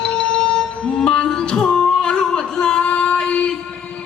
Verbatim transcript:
มันชอลวดลาย